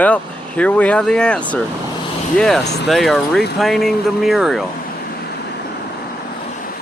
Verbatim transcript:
Well, here we have the answer. Yes, they are repainting the mural.